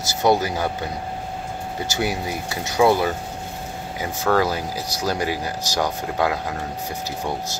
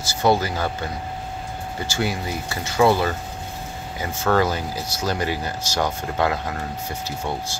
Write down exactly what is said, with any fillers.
It's folding up, and between the controller and furling, it's limiting itself at about one hundred fifty volts.